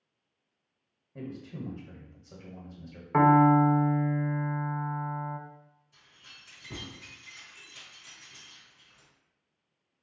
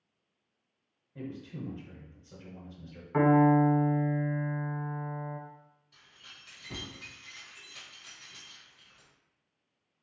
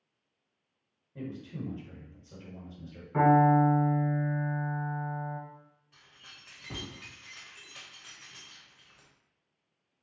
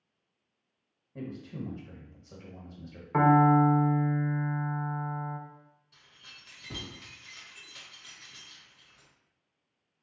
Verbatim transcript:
It was too much for him that such a one as Mister